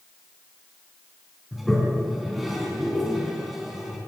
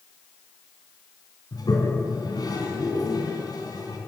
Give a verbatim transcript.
(no speech)